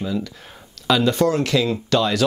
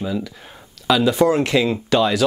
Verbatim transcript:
and the foreign king dies